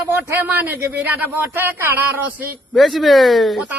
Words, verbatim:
বটে মানে কি বিরাট বটে কাড়া রসিক বেশবে